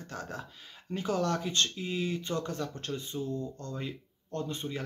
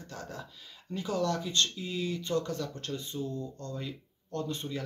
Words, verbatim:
tada. Nikola Lakić i Coka započeli su ovaj odnos u reality